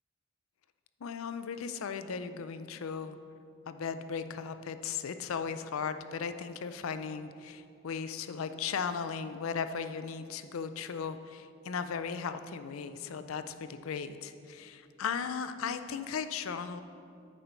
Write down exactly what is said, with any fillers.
Well, I'm really sorry that you're going through a bad breakup. It's it's always hard, but I think you're finding ways to like channeling whatever you need to go through in a very healthy way. So that's really great. Uh, I think I journal.